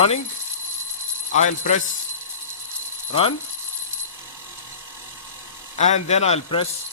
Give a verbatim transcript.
running, I'll press run, and then I'll press